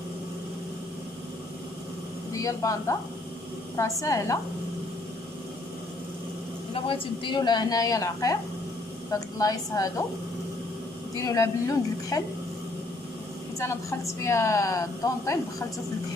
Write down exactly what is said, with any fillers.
دي الباندا راه ساهله. الا بغيتو ديروا لها هنايا العقير فهاد البلايص هادو، ديروا لها باللون د الكحل، حيت انا دخلت فيها الطونطيل دخلته في الكحل.